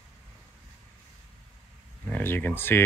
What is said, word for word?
As you can see,